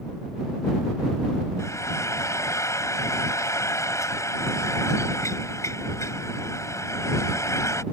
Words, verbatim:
(no speech)